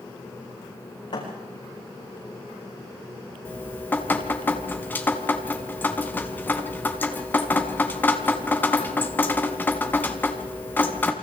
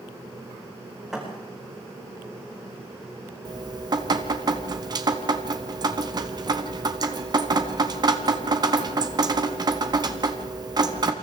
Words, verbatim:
(no speech)